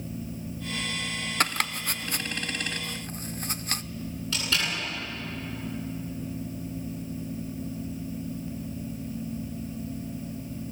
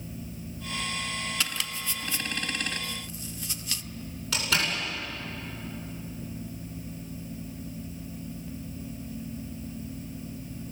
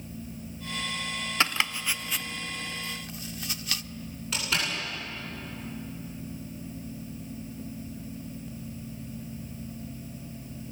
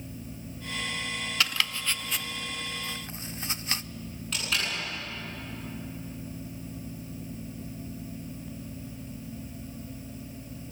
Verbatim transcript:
(no speech)